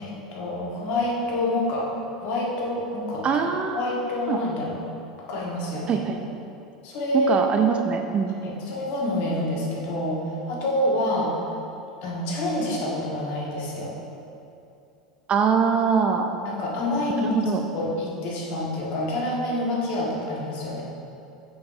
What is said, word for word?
えっと、ホワイトモカホワイトモカあホワイトあ。なんだろう、わかりますよね？はいはい。それモカありますね。うん。はい、それは飲めるんですけど、あとは、あの、チャレンジしたことがないんですよ。ああ。なんか甘いのにずっなるほど。と行ってしまうっていうか、キャラメルマキアートってありますよね。